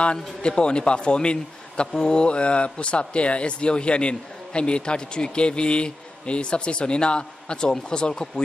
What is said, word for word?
an tepo ni pa formin kapu pusap te S D O hianin hemi thirty-three K V substation ina achom khosol khopu